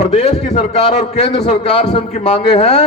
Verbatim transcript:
प्रदेश की सरकार और केंद्र सरकार से उनकी मांगे हैं